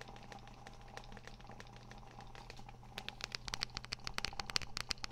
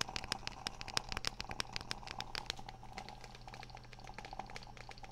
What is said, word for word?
(no speech)